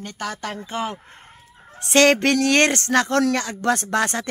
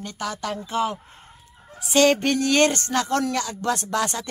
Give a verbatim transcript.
Ni tatang ko. Seven years na kon nga agbas-basa